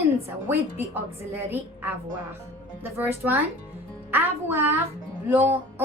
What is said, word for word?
with the auxiliary avoir. The first one, avoir blanc